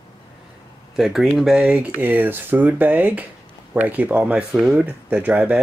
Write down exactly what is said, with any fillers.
The green bag is food bag, where I keep all my food. The dry bag